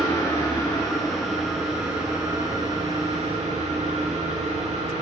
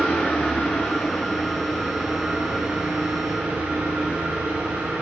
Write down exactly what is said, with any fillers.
(no speech)